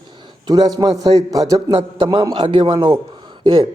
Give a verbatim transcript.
ચુડાસમા સહિત ભાજપના તમામ આગેવાનો એ